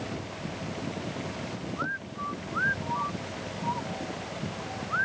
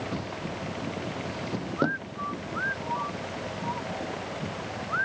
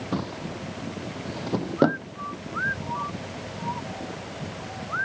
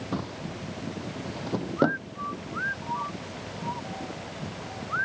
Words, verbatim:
(no speech)